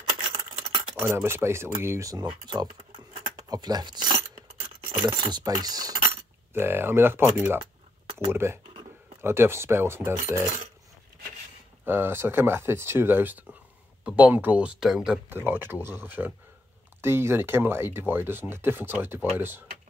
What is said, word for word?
I know my space that we use, and I've, so I've, I've left I've left some space there. I mean, I could probably move that forward a bit. I do have some spare ones from downstairs. Uh, so I came out of thirty-two of those. The bottom drawers don't, they're the larger drawers as I've shown. These only came with like eight dividers, and they're different size dividers.